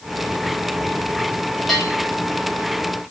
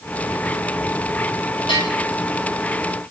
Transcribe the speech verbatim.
(no speech)